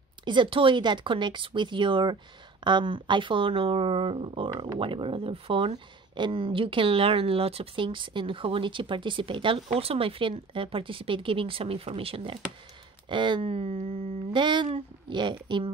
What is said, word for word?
It's a toy that connects with your um, iPhone or, or whatever other phone, and you can learn lots of things. And Hobonichi participate. Also, my friend uh, participate, giving some information there. And then, yeah, in